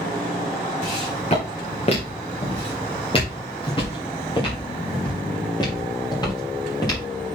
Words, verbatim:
(no speech)